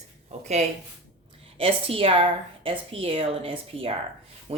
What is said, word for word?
okay? S T R, S P L, and S P R. When